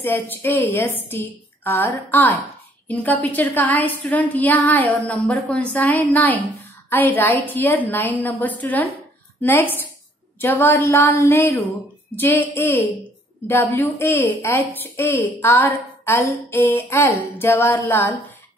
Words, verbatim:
H A S T R आई। इनका picture कहाँ है स्टूडेंट? यहाँ है और नंबर कौन सा है? Nine. I right here nine number student. Next Jawaharlal Nehru, J A W A H A R L A L, Jawaharlal.